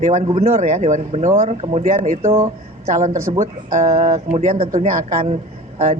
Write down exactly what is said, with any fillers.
Dewan Gubernur ya, Dewan Gubernur. Kemudian itu calon tersebut uh, kemudian tentunya akan uh,